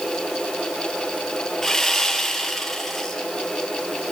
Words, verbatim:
(no speech)